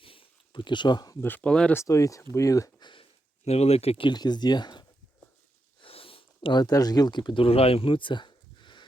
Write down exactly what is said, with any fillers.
Поки що без шпалери стоїть, бо її невелика кількість є. Але теж гілки під урожаєм гнуться.